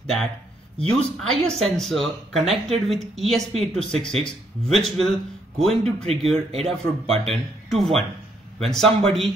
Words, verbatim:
that use I R sensor connected with E S P eight two six six, which will going to trigger Adafruit button to one when somebody